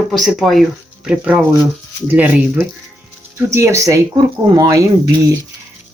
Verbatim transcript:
Посипаю приправою для риби. Тут є все, і куркума, і імбір,